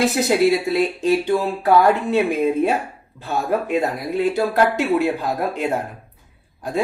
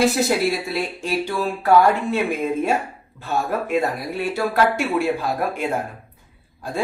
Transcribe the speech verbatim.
മനുഷ്യ ശരീരത്തിലെ ഏറ്റവും കാഠിന്യമേറിയ ഭാഗം ഏതാണ്? അല്ലെങ്കിൽ ഏറ്റവും കട്ടി കൂടിയ ഭാഗം ഏതാണ്? അത്